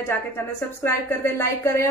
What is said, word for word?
जाके channel subscribe कर दे, like करें।